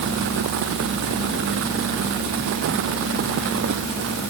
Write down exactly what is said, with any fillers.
(no speech)